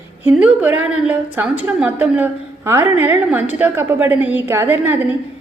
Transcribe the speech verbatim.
హిందూ పురాణంలో సంవత్సరం మొత్తంలో ఆరు నెలలు మంచుతో కప్పబడిన ఈ కేదార్నాథ్ని